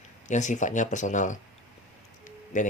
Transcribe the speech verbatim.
yang sifatnya personal. Dan